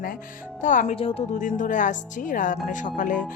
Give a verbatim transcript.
নেয়। তাও আমি যেহেতু দুদিন ধরে আসছি, মানে সকালে